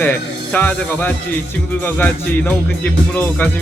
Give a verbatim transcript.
사자가 같이 친구들과 같이 너무 큰 기쁨으로 가슴이